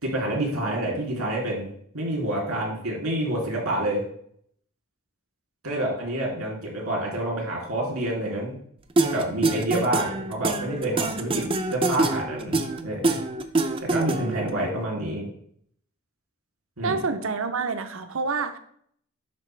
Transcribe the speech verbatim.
ติดปัญหาเรื่องดีไซน์นั่นแหละที่ดีไซน์ไม่เป็นไม่มีหัวการไม่มีหัวศิลปะเลยก็เลยแบบอันนี้แบบยังเก็บไว้ก่อนอาจจะลองไปหาคอร์สเรียนอะไรนั้นซึ่งแบบมีไอเดียบ้างเพราะแบบไม่ได้เคยทำธุรกิจเสื้อผ้าขนาดนั้นแต่ก็มีแผนไว้ประมาณนี้น่าสนใจมากๆเลยนะคะเพราะว่า